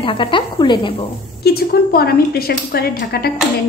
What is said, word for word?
ঢাকাটা খুলে নেব। কিছুক্ষণ পর আমি প্রেসার কুকারের ঢাকাটা খুলে